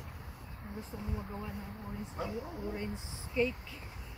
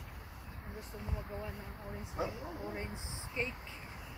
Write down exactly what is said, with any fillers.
Gusto mo magawa ng orange, orange cake.